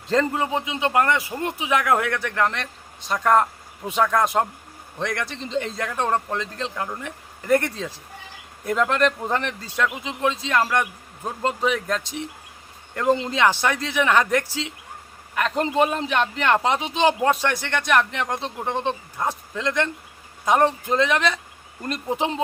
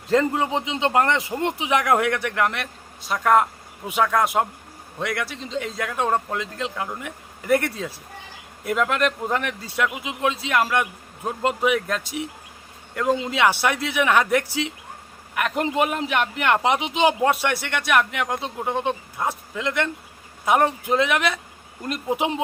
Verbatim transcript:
ড্রেনগুলো পর্যন্ত বাংলার সমস্ত জায়গা হয়ে গেছে, গ্রামের শাখা প্রশাখা সব হয়ে গেছে, কিন্তু এই জায়গাটা ওরা পলিটিক্যাল কারণে রেখে দিয়েছে। এ ব্যাপারে প্রধানের দৃষ্টি আকর্ষণ করেছি, আমরা জোটবদ্ধ হয়ে গেছি এবং উনি আশ্বাস দিয়েছেন হ্যাঁ দেখছি। এখন বললাম যে আপনি আপাতত বর্ষা এসে গেছে, আপনি আপাতত গোটা কত ঘাস ফেলে দেন, তাহলেও চলে যাবে। উনি প্রথম